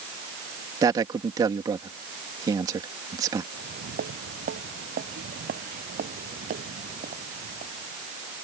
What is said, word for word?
That I couldn't tell you, brother, he answered and spat.